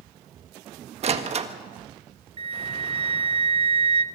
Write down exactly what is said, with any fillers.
(no speech)